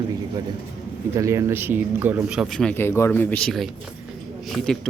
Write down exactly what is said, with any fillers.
বিক্রি করে। ইতালিয়ানরা শীত গরম সবসময় খায়, গরমে বেশি খায়, শীত একটু